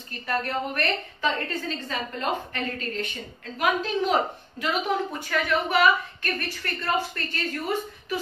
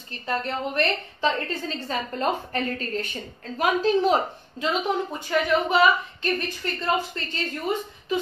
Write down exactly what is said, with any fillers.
ਕੀਤਾ ਗਿਆ ਹੋਵੇ ਤਾਂ it is an example of ਐਲਿਟਰੇਸ਼ਨ। And one thing ਮੋਰ, ਜਦੋਂ ਤੁਹਾਨੂੰ ਪੁੱਛਿਆ ਜਾਊਗਾ ਕਿ ਵਿਚ figure of speech is used,